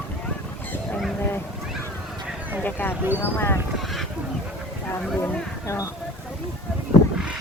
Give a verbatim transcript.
เป็นเลยบรรยากาศดีมากๆตามเย็นเนาะ